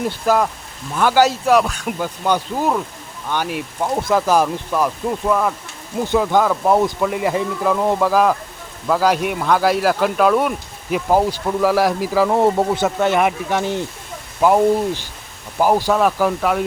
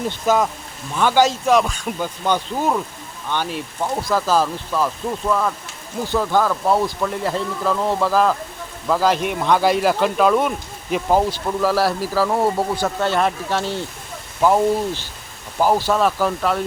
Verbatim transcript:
नुसता महागाईचा भस्मासूर आणि पावसाचा नुसता सुळसुळाट मुसळधार पाऊस पडलेले आहे मित्रांनो. बघा बघा हे महागाईला कंटाळून हे पाऊस पडू लागला आहे मित्रांनो. बघू शकता ह्या ठिकाणी पाऊस पावसाला कंटाळून